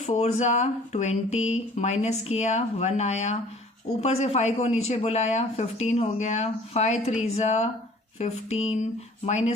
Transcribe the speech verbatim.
four ज़ा twenty, minus किया one आया, ऊपर से फाइव को नीचे बुलाया फिफ्टीन हो गया, फाइव थ्री ज़ा फिफ्टीन, माइनस